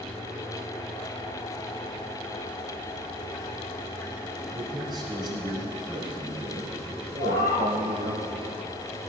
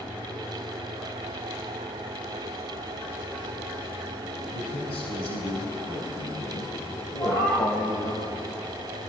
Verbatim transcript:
It makes easy to do quick, or follow the recipe.